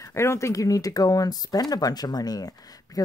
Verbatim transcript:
I don't think you need to go and spend a bunch of money, because